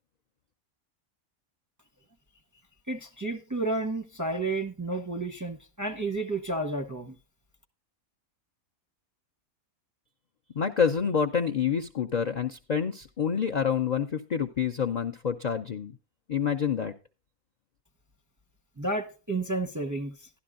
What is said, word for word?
It's cheap to run, silent, no pollution, and easy to charge at home. My cousin bought an E V scooter and spends only around one hundred fifty rupees a month for charging. Imagine that. That's insane savings.